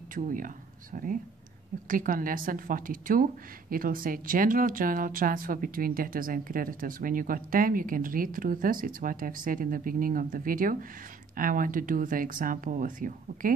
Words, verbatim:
forty-two here. Sorry. You click on lesson forty-two. It will say general journal transfer between debtors and creditors. When you got time, you can read through this. It's what I've said in the beginning of the video. I want to do the example with you. Okay.